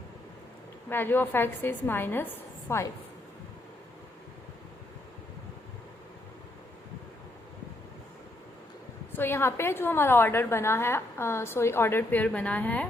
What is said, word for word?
value of x is minus five. So so, यहाँ पे जो हमारा ऑर्डर बना है, सॉरी ऑर्डर पेयर बना है